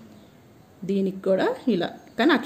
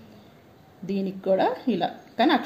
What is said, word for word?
దీనికి కూడా ఇలా కానీ